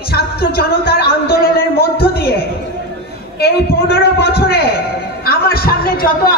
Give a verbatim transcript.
ছাত্র জনতার আন্দোলনের মধ্য দিয়ে এই পনেরো বছরে আমার সামনে যত